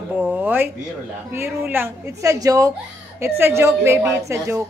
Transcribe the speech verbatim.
Boy, biro lang. Biro lang. It's a joke. It's a joke, baby. It's a joke.